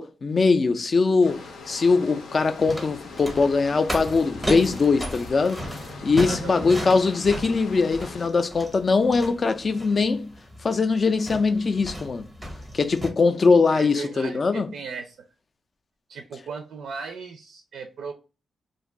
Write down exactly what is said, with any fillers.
meio. Se o, se o, o cara contra o Popó ganhar, eu pago vez dois, tá ligado? E esse bagulho causa o desequilíbrio. E aí no final das contas não é lucrativo nem fazendo um gerenciamento de risco, mano. Que é tipo controlar isso, tá ligado? Tem essa. Tipo, quanto mais é, pro,